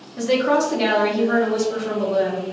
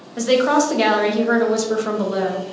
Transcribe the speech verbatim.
As they crossed the gallery he heard a whisper from below.